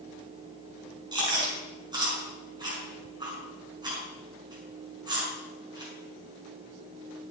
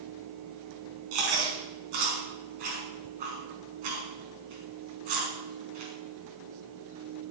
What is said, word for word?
(no speech)